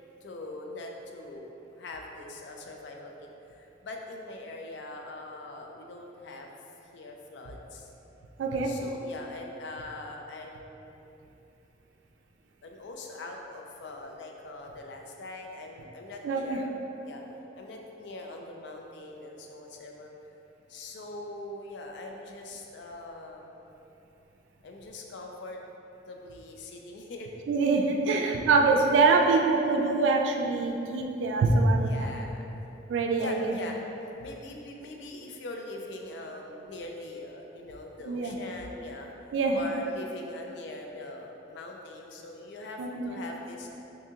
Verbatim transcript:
to not to have this uh, survival kit. But in my area, uh, we don't have here floods. Okay. So yeah, and uh, and and also out of uh, like uh, the landslide. I'm I'm not Okay. near. Yeah, I'm not near on the mountain and so whatsoever. So yeah, I'm just uh, I'm just comfortably sitting here. Okay, so there are people who do actually keep their sawan Yeah. ready Yeah, yeah. again. Maybe may- maybe if you're living um near the uh, you know the Yeah. ocean, yeah, or Yeah. living uh, near the mountain, so you have to have Okay. this